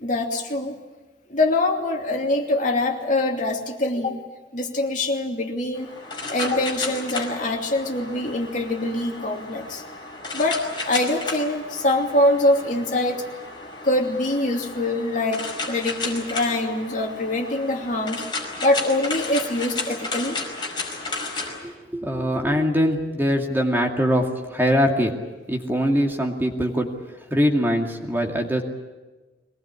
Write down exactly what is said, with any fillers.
That's true. The law would uh, need to adapt uh, drastically. Distinguishing between intentions and actions would be incredibly complex. But I do think some forms of insights could be useful, like predicting crimes or preventing the harms, but only if used ethically. Uh, and then there's the matter of hierarchy. If only some people could read minds while others